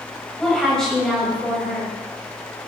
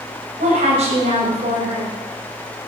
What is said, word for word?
What had she now before her?